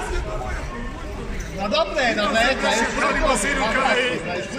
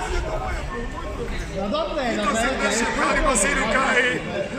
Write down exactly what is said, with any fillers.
Madonna, non è... Cari Basiru Kai.